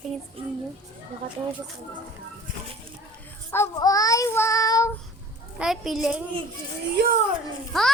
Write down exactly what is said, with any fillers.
Tingin sa inyo. Nakatingin siya sa inyo. Oh, ay, wow! Ay, piling. Yun! Ha?